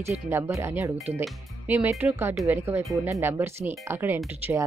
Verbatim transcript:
Digit number అని అడుగుతుంది. మీ metro card వెనుక వైపు ఉన్న నంబర్స్ ని అక్కడ ఎంటర్ చేయాలి.